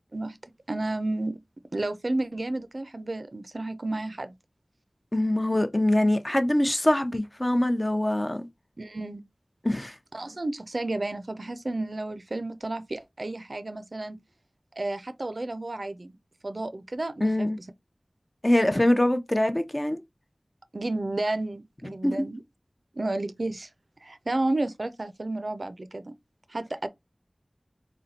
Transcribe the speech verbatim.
براحتك. انا م- لو فيلم جامد وكده بحب بصراحة يكون معايا حد. ما هو يعني حد مش صاحبي، فاهمة اللي هو. امم انا اصلا شخصية جبانة، فبحس ان لو الفيلم طلع فيه اي حاجة مثلا، آه، حتى والله لو هو عادي فضاء وكده بخاف مم. بصراحة. هي الافلام الرعب بترعبك يعني؟ جدا جدا، ما اقولكيش. لا، أنا عمري ما اتفرجت على فيلم رعب قبل كده حتى.